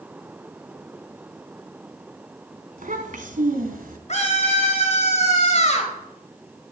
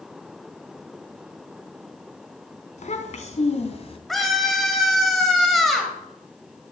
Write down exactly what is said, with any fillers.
Taxi.